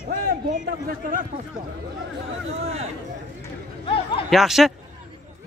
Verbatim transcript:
Yaxshi.